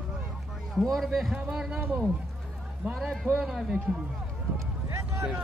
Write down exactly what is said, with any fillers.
وار به خبر نمون. ماره پویا نمیکنی.